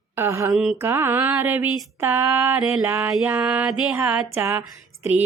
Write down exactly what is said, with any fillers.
अहंकार विस्तारला या देहाचा, स्त्री